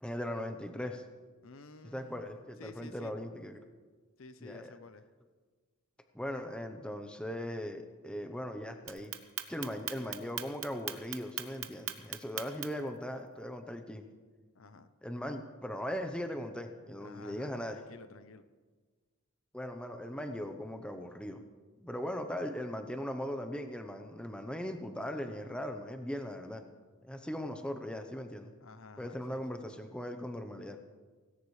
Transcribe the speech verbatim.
En el de la noventa y tres. ¿Sí sabes cuál es? Que está al Sí, sí, frente de la sí. Olímpica, creo. Sí, sí, Ya, ya sé ya. cuál es. Bueno, entonces, eh, bueno, ya está ahí. Che, El man, el man llegó como que aburrido, ¿sí me entiendes? Eso, ahora sí te voy a contar, te voy a contar el chisme. Ajá. El man, pero no vayas a decir que te conté, que no le Ajá. digas a nadie. Tranquilo, tranquilo. Bueno, mano, el man llegó como que aburrido. Pero bueno, tal, el man tiene una moto también, y el man, el man no es inimputable ni es raro, el man es bien, la verdad. Es así como nosotros, ya, ¿sí me entiendes? Ajá, Puedes ajá, tener una sí. conversación con él con normalidad.